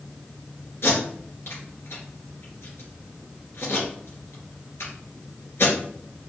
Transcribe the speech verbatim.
(no speech)